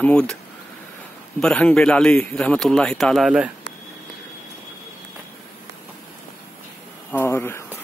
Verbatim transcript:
महमूद बरहंग बेलाली रहमतुल्लाहि ताला अलैह। और